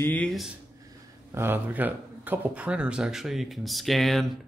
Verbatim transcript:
These, uh, we've got a couple printers actually. You can scan